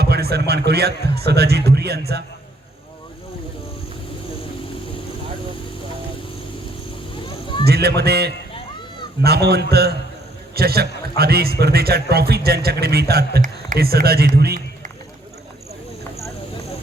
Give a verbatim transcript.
आपण सन्मान करूयात सदाजी धुरी यांचा. जिल्ह्यामध्ये नामवंत चषक आदी स्पर्धेच्या ट्रॉफी ज्यांच्याकडे मिळतात ते सदाजी धुरी.